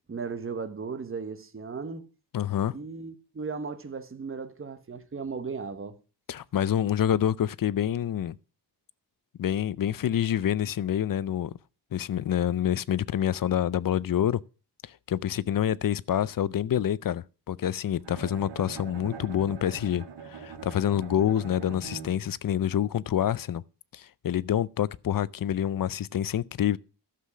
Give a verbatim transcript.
melhores jogadores aí esse ano. Aham. E se o Yamal tivesse sido melhor do que o Rafinha, acho que o Yamal ganhava, ó. Mas um, um jogador que eu fiquei bem, bem, bem feliz de ver nesse meio, né, no, nesse, né, nesse meio de premiação da, da Bola de Ouro, que eu pensei que não ia ter espaço, é o Dembélé, cara. Porque assim, ele tá fazendo uma atuação muito boa no P S G. Tá fazendo gols, né, dando assistências, que nem no jogo contra o Arsenal. Ele deu um toque pro Hakimi ali, uma assistência incrível.